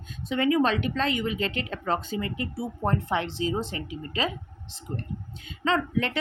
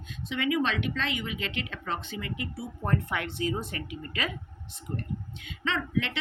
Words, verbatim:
So when you multiply, you will get it approximately two point five zero centimeter square. Now let us